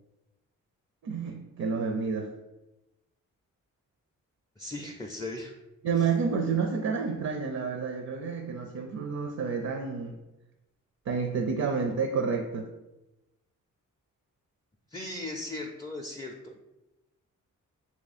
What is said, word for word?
que los de Midas. Sí, en serio. Y además que por si uno hace caras extrañas, la verdad, yo creo que, que no siempre uno se ve tan, tan estéticamente correcto. Sí, es cierto, es cierto.